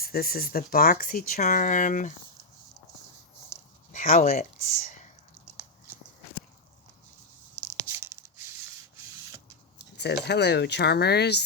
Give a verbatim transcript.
This is the BoxyCharm palette. It says, hello, charmers.